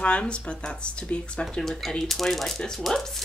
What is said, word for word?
times, but that's to be expected with any toy like this. Whoops!